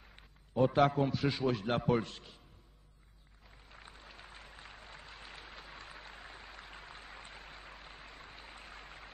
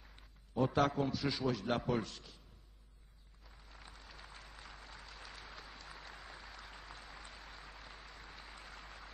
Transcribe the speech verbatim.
o taką przyszłość dla Polski.